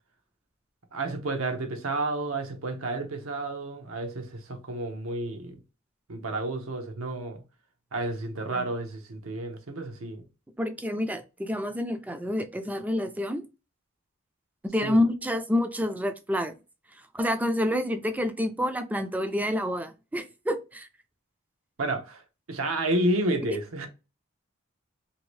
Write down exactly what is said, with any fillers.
A veces puede caerte pesado, a veces puedes caer pesado, a veces sos como muy empalagoso, a veces no, a veces se siente raro, a veces se siente bien, siempre es así. Porque mira, digamos en el caso de esa relación, tiene Sí, muchas, muchas red flags. O sea, con solo decirte que el tipo la plantó el día de la boda. bueno, ya hay límites.